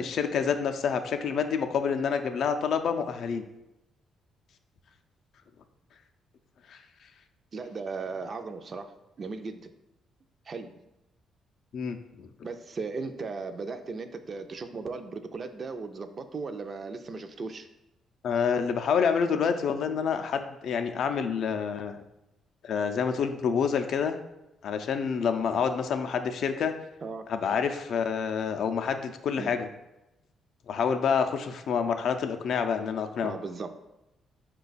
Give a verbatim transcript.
الشركه ذات نفسها بشكل مادي مقابل ان انا اجيب لها طلبه مؤهلين. لا ده عظمه بصراحه، جميل جدا، حلو. امم بس انت بدأت ان انت ت- تشوف موضوع البروتوكولات ده وتظبطه، ولا ما لسه ما شفتوش؟ آه اللي بحاول اعمله دلوقتي والله ان انا حد يعني اعمل آه آه زي ما تقول بروبوزال كده، علشان لما اقعد مثلا مع حد في شركه اه. ابقى عارف آه او محدد كل مم. حاجه، واحاول بقى اخش في م- مرحله الاقناع بقى ان انا اه اقنعه. بالظبط.